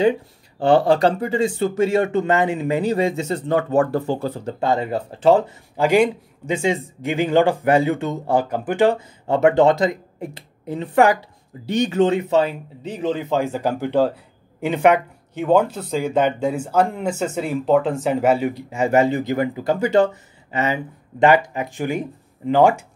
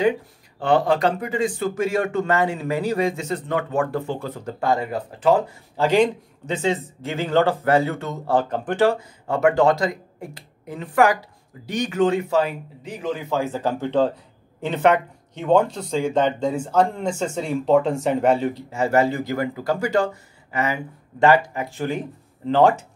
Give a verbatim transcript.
Uh, a computer is superior to man in many ways. This is not what the focus of the paragraph at all. Again, this is giving a lot of value to a computer, uh, but the author, in fact, de-glorifying, de-glorifies the computer. In fact, he wants to say that there is unnecessary importance and value, value given to computer, and that actually not